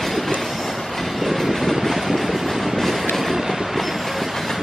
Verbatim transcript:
(no speech)